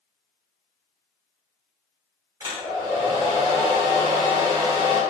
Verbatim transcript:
(no speech)